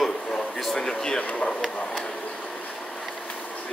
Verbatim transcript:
Viszonylag ilyen